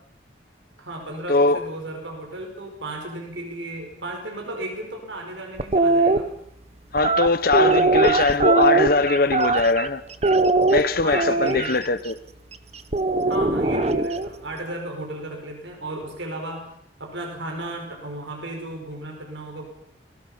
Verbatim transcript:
हाँ, पंद्रह तो सौ से दो हजार का होटल, तो पाँच दिन के लिए, पाँच दिन मतलब एक दिन तो अपना आने जाने में चला जाएगा। हाँ, तो चार दिन के लिए शायद वो आठ हजार के करीब हो जाएगा ना, मैक्स टू मैक्स अपन देख लेते हैं तो। हाँ हाँ, ये ठीक रहेगा, आठ हजार का होटल का रख लेते हैं। और उसके अलावा अपना खाना, ट- वहाँ पे जो घूमना फिरना होगा,